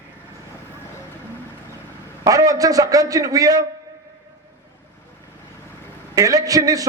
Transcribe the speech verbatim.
Ano ang sakkan chin uya election ni